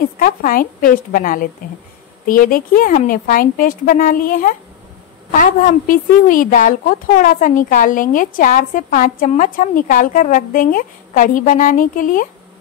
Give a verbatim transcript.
इसका fine paste बना लेते हैं। तो ये देखिए हमने फाइन पेस्ट बना लिए हैं। अब हम पिसी हुई दाल को थोड़ा सा निकाल लेंगे, चार से पाँच चम्मच हम निकाल कर रख देंगे कढ़ी बनाने के लिए।